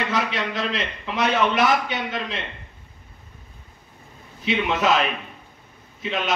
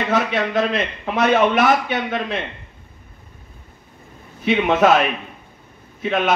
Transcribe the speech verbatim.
घर के अंदर में, हमारी औलाद के अंदर में, फिर मजा आएगी, फिर अल्लाह